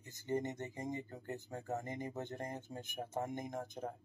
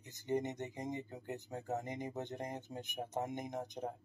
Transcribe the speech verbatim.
इसलिए नहीं देखेंगे क्योंकि इसमें गाने नहीं बज रहे हैं, इसमें शैतान नहीं नाच रहा है।